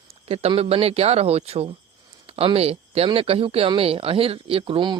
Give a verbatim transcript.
કે તમે બંને ક્યાં રહો છો? અમે તેમને કહ્યું કે અમે અહીં એક રૂમ